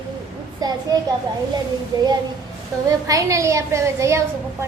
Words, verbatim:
ઉત્સાહ છે કે આપણે આઈલા જેવી જઈ આવી. તો હવે ફાઇનલી આપણે હવે જઈ આવશું પપ્પા